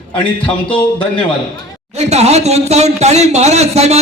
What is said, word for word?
आणि थांबतो. धन्यवाद. एकदा हात उंचावून टाळी महाराज साहेब.